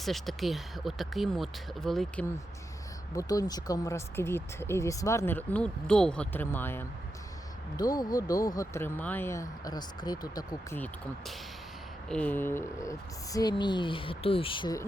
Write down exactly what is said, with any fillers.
Все ж таки отаким от великим бутончиком розквіт Евіс Варнер, ну, довго тримає. Довго-довго тримає розкриту таку квітку. Це мій той, що